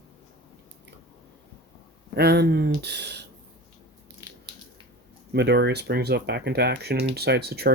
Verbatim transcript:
And Midoriya springs up back into action and decides to charge